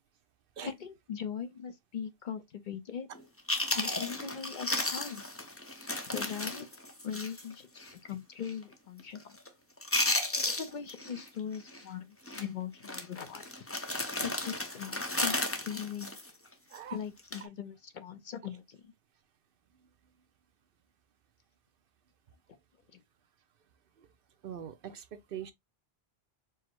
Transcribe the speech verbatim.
I think joy must be cultivated intentionally over time. Without it, relationships become purely functional. Celebration restores warmth and emotional reward. It keeps life from feeling like another responsibility. Well, expectation